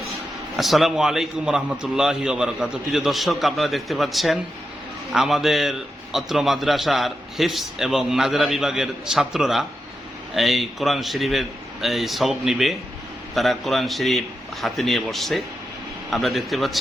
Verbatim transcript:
আসসালামু আলাইকুম রহমতুল্লাহি ওয়া বারাকাতুহু। প্রিয় দর্শক, আপনারা দেখতে পাচ্ছেন আমাদের অত্র মাদ্রাসার হিফজ এবং নাজেরা বিভাগের ছাত্ররা এই কোরআন শরীফের এই সবক নিবে। তারা কোরআন শরীফ হাতে নিয়ে বসছে। আমরা দেখতে পাচ্ছি